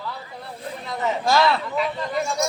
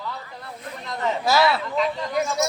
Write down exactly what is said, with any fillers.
பாவத்தெல்லாம் ஒண்ணு பண்ணாத.